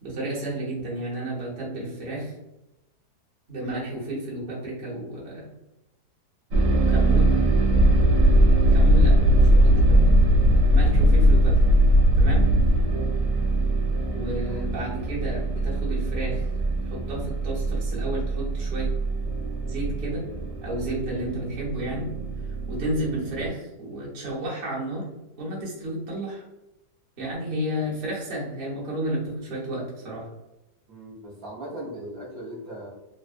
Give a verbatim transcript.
بطريقة سهلة جدا. يعني أنا بتبل الفراخ بملح وفلفل وبابريكا و- وكمون. كمون لا، مش بحط كمون. ملح وفلفل وبابريكا. تمام. وبعد كده بتاخد الفراخ تحطها في الطاسة، بس الأول تحط شوية زيت كده أو زبدة اللي أنت بتحبه يعني، وتنزل بالفراخ وتشوحها على النار، وما تستوي تطلعها. يعني هي الفراخ سهلة، هي المكرونة اللي بتاخد شوية وقت بصراحة. مم، بس عامة الأكلة اللي أنت